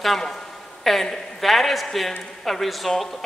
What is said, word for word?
someone. And that has been a result